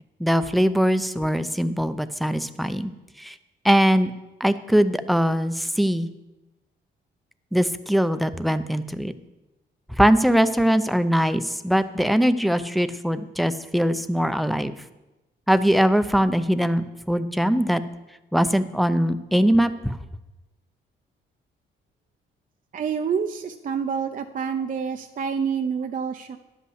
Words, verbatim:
The flavors were simple but satisfying. And I could uh, see the skill that went into it. Fancy restaurants are nice, but the energy of street food just feels more alive. Have you ever found a hidden food gem that wasn't on any map? I once stumbled upon this tiny noodle shop